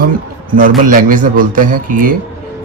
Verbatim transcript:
हम normal language में बोलते हैं कि ये